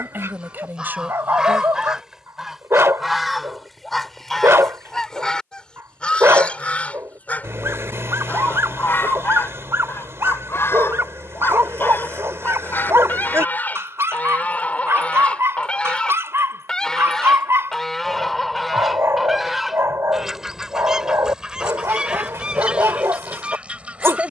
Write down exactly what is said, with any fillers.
I'm going to cutting short.